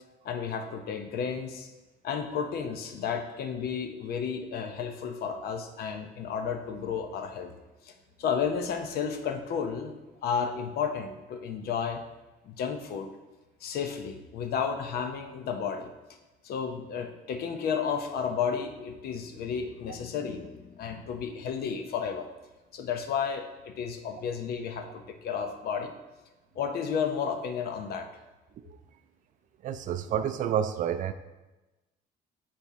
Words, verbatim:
and we have to take grains and proteins that can be very uh, helpful for us and in order to grow our health. So awareness and self control are important to enjoy junk food safely without harming the body. So uh, taking care of our body, it is very necessary and to be healthy forever. So that's why it is obviously we have to take care of body. What is your more opinion on that? Yes, yes, what you said was right. And